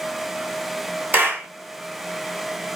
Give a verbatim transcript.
(no speech)